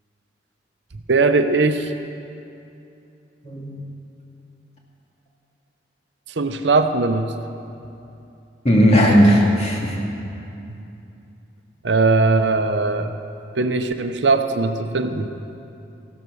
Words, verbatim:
werde ich zum Schlafen benutzt? Nein. Äh, bin ich im Schlafzimmer zu finden?